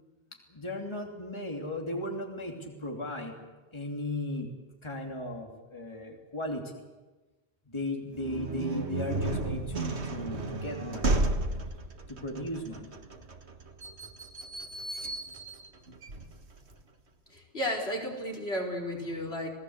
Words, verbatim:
they're not made, or they were not made to provide any kind of uh, quality. They, they, they, they are just made to, to get money, to produce money. Yes, I completely agree with you. Like